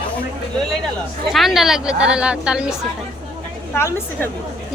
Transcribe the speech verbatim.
ঠান্ডা লাগলে তারা তাল মিষ্টি খায়। তাল মিষ্টি খাবি?